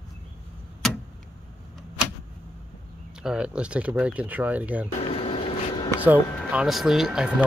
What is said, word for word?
All right, let's take a break and try it again. So honestly, I have no